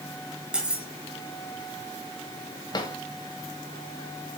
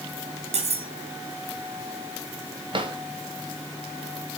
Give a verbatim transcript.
(no speech)